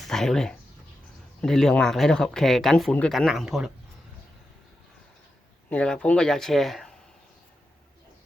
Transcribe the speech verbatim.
ใส่เลยได้เรื่องมากเลยนะครับแค่กันฝุ่นกับกันน้ำพอแล้วนี่แหละครับผมก็อยากแชร์